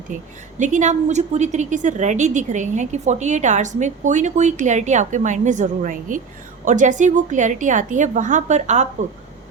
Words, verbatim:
थे, लेकिन आप मुझे पूरी तरीके से रेडी दिख रहे हैं कि अड़तालीस आवर्स में कोई ना कोई क्लैरिटी आपके माइंड में ज़रूर आएगी, और जैसे ही वो क्लैरिटी आती है वहाँ पर आप